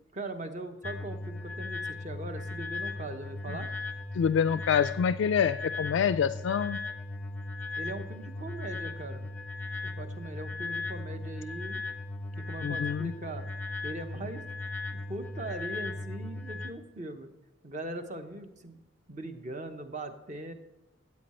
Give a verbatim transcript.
Cara, mas eu. Sabe qual é o filme que eu terminei de assistir agora? Se Beber Não Case, já ouviu falar? Se Beber Não Case, como é que ele é? É comédia, ação? Ele é um filme de comédia, cara. Eu posso chamar, ele é um filme de comédia aí. Que, como eu posso Uhum. explicar? Ele é mais putaria assim do que um filme. A galera só vive se brigando, batendo.